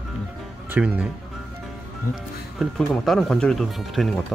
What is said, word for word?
음, 재밌네. 응? 근데 보니까 막 다른 관절에도 붙어 있는 것 같다.